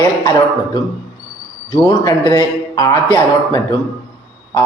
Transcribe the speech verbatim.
trial അലോട്ട്മെൻറ്റും June രണ്ടിന് ആദ്യ അലോട്ട്മെൻറ്റും